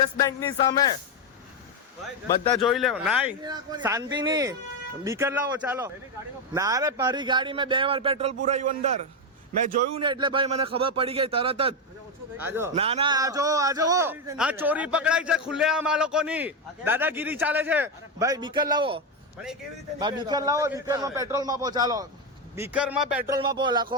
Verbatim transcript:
Yes bank ની સામે બધા જોઈ લેવો. નાઈ શાંતિ ની બીકર લાવો ચાલો. ના રે મારી ગાડી મેં બે વાર પેટ્રોલ પુરાયું અંદર, મેં જોયું ને એટલે ભાઈ મને ખબર પડી ગઈ તરત જ. ના ના આજો આજો આ ચોરી પકડાઈ છે ખુલ્લેઆમ આ લોકોની દાદાગીરી ચાલે છે. ભાઈ બીકર લાવો, બીકર લાવો, બીકર માં પેટ્રોલ માપો ચાલો, બીકર માં પેટ્રોલ માપો લાખો.